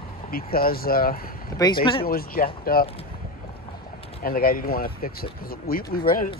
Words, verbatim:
because uh, the basement? the basement was jacked up, and the guy didn't want to fix it because we we rented it